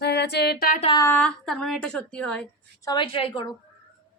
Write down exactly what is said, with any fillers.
হয়ে গেছে টাটা। তার মানে এটা সত্যি হয়, সবাই ট্রাই করো।